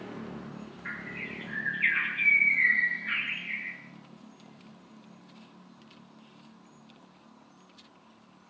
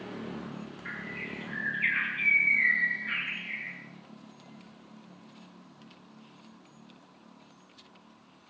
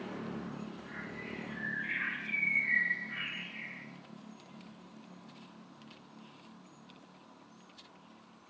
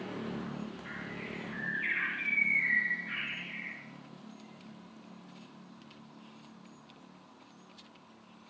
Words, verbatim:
(no speech)